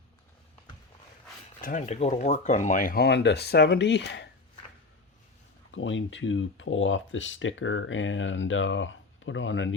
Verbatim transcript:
Time to go to work on my Honda seventy. Going to pull off this sticker and uh, put on a new